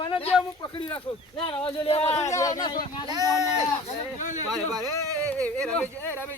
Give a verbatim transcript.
મને દે હું પકડી રાખું લે રવા જો લે બારે બારે એ રમેશ એ રમેશ